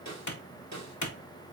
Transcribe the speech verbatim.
(no speech)